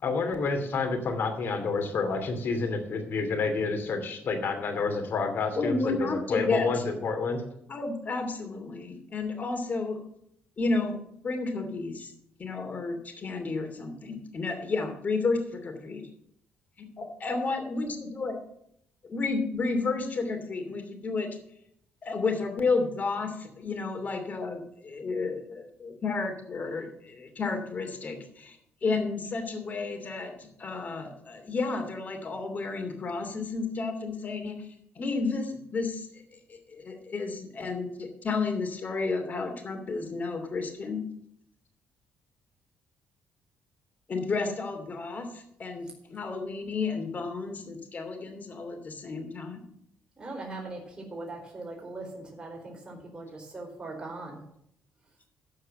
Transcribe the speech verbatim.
I wonder when it's time to come knocking on doors for election season, if it'd be a good idea to start sh- like knocking on doors in frog costumes, We like those have to inflatable ones get, in Portland. oh, absolutely. And also, you know, bring cookies, you know, or candy or something. And uh, yeah, reverse trick or treat. And what we should do it, re- reverse trick or treat. We should do it uh, with a real goth, you know, like a, uh character characteristic in such a way that, uh, yeah, they're like all wearing crosses and stuff and saying, hey, this this is, and telling the story of how Trump is no Christian and dressed all goth and Halloweeny and bones and skeletons all at the same time. I don't know how many people would actually like listen to that. I think some people are just so far gone.